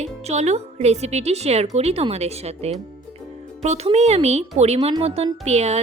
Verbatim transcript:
চলো রেসিপিটি শেয়ার করি তোমাদের সাথে। প্রথমেই আমি পরিমাণ মতন পেঁয়াজ